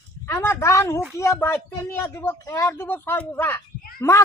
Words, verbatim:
আমার ধান হুকিয়ে বাইতে নিয়ে দিব খেয়ার দিব সব উঠা